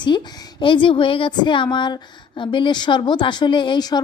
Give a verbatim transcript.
এই যে হয়ে গেছে আমার বেলের শরবত। আসলে এই শরবত